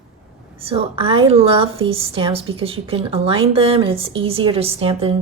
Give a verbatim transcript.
So I love these stamps because you can align them and it's easier to stamp them